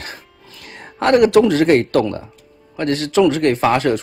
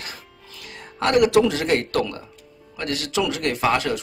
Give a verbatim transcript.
它这个中指是可以动的，而且是中指是可以发射出